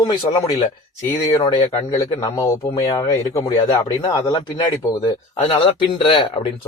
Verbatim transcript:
ஒப்புமை சொல்ல முடியல. சீதையனுடைய கண்களுக்கு நம்ம ஒப்புமையாக இருக்க முடியாது அப்படின்னு அதெல்லாம் பின்னாடி போகுது. அதனாலதான் பின்ற அப்படின்னு